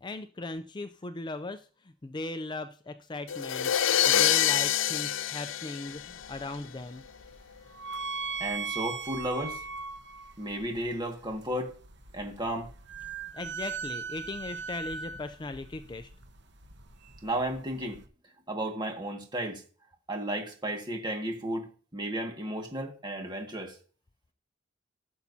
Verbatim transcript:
And crunchy food lovers, they love excitement. They like things happening around them. And soft food lovers, maybe they love comfort and calm. Exactly, eating style is a personality test. Now I'm thinking about my own styles. I like spicy, tangy food. Maybe I'm emotional and adventurous.